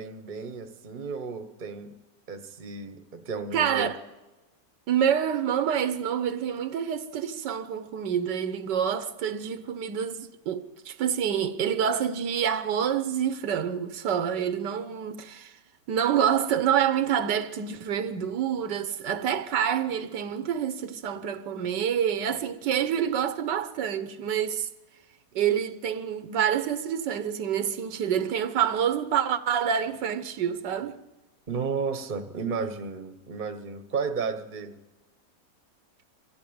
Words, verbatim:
bem, bem assim, ou tem esse, tem algum jeito? Cara, meu irmão mais novo, ele tem muita restrição com comida. Ele gosta de comidas, o- tipo assim, ele gosta de arroz e frango só. Ele não não gosta, não é muito adepto de verduras, até carne ele tem muita restrição para comer. Assim, queijo ele gosta bastante, mas ele tem várias restrições assim nesse sentido. Ele tem o famoso paladar infantil, sabe? Nossa, imagino, imagino. Qual a idade dele?